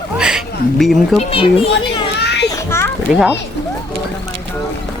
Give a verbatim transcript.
บีมครับบีมสวัสดีครับ